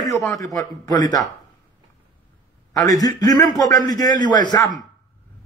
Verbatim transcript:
puis il pas entrer pour l'État. Elle dit, lui même problème, il gagne, il ouais zam.